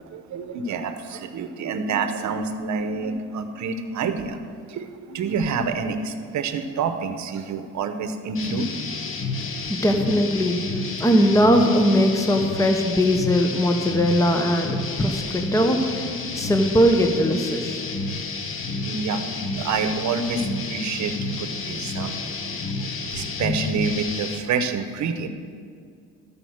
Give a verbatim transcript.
Yeah, absolutely. And that sounds like a great idea. Do you have any special toppings you always include? Definitely. I love a mix of fresh basil, mozzarella, and prosciutto. Simple yet delicious. Yeah, I always appreciate good pizza, especially with the fresh ingredient.